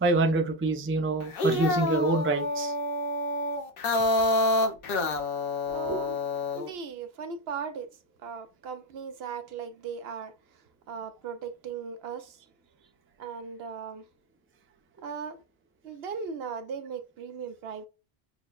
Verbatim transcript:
five hundred rupees, you know, for using your own rights. The funny part is, uh, companies act like they are uh, protecting us, and um, uh, then uh, they make premium price.